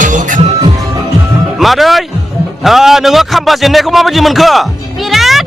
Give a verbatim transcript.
มาเลยเออหนึ่งว่าคำตัดสินเนี่ยเขามาเป็นยังมันคือ